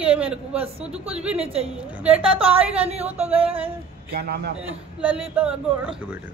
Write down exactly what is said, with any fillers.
मेरे को बस मुझे कुछ भी नहीं चाहिए। बेटा तो आएगा नहीं, हो तो गया है। क्या नाम है आपका? ललिता गौड़।